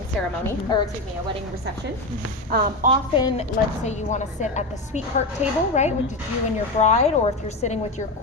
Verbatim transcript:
ceremony, mm-hmm. or excuse me, a wedding reception. Mm-hmm. Um, often, let's say you want to sit at the sweetheart table, right, mm-hmm. with you and your bride, or if you're sitting with your